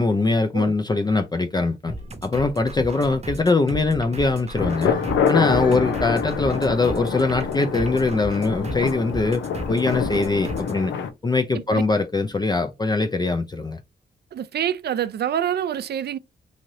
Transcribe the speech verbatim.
உண்மையா இருக்குமான்னு சொல்லி தான் நான் படிக்க ஆரம்பிப்பேன். அப்புறமா படிச்சதுக்கப்புறம் கிட்டத்தட்ட அது உண்மையாவே நம்ப ஆரம்பிச்சுருவேங்க. ஆனா ஒரு கட்டத்தில வந்து அதாவது ஒரு சில நாட்களே தெரிஞ்சிரும் இந்த உண்ம செய்தி வந்து பொய்யான செய்தி அப்படின்னு. உண்மைக்கு புறம்பா இருக்குதுன்னு சொல்லி அப்ப நாளே தெரிய ஆரம்பிச்சுருங்க. அது ஃபேக் அது தவறான ஒரு செய்தி